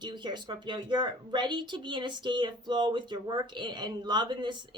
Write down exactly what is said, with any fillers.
do here, Scorpio. You're ready to be in a state of flow with your work and love in this